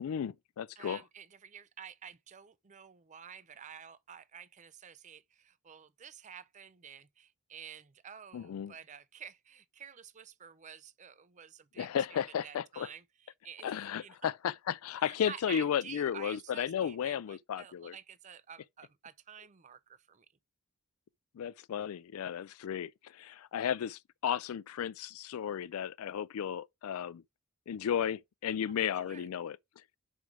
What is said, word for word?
Mm, that's cool. Um, in different years. I I don't know why, but I'll I I can associate, well, this happened and and oh, Mhm. but uh, Care Careless Whisper was uh, was a big tune at that time. And, you know, I can't I tell you I what year do. it I was, but I know associate them Wham! with Was uh, popular. like it's a a, a a time marker for me. That's funny. Yeah, that's great. I have this awesome Prince story that I hope you'll, um, enjoy, and you may Let's hear already it. know it.